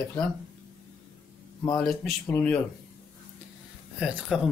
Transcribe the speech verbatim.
falan mal etmiş bulunuyorum. Evet, kapım